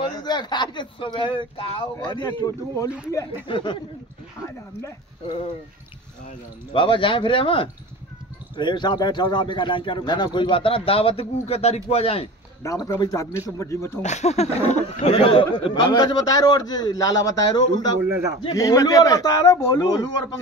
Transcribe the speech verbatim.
Dia kaget sobat kau. Dia छोटू को बोलू भी है। आज हमने। बाबा जाए फिर हम? ऐसा बैठा था अभी का डांस करो। ना ना कोई बात ना दावत को के तारीख को आ जाए। दावत का भाई साथ में तुम जी बताऊं। पंकज बताए रो और लाला बताए रो। बोलने था। ये बोलू और बताए रो बोलू। बोलू और